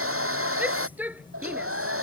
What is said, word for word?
Mister Penis.